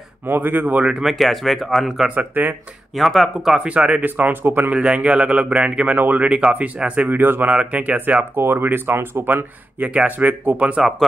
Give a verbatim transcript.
MobiKwik wallet में cashback earn कर सकते हैं। यहाँ पे आपको काफ़ी सारे डिस्काउंट्स कूपन मिल जाएंगे अलग अलग ब्रांड के। मैंने ऑलरेडी काफ़ी ऐसे वीडियोस बना रखे हैं कैसे आपको और भी डिस्काउंट्स कूपन या कैशबैक कूपन्स आपको